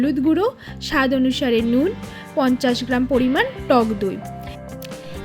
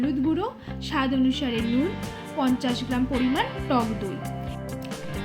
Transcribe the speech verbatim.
হলুদ গুঁড়ো, স্বাদ অনুসারে নুন, পঞ্চাশ গ্রাম পরিমাণ টক দই।